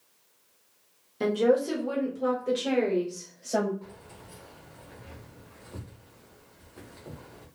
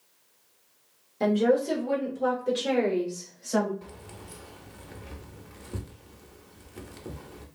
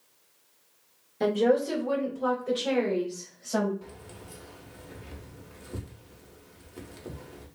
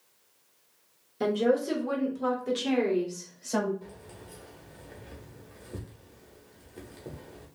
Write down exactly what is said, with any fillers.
And Joseph wouldn't pluck the cherries. Some